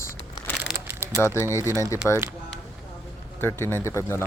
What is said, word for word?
Dating eighteen ninety-five, thirteen ninety-five na lang.